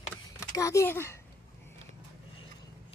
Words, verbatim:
Gagi ka.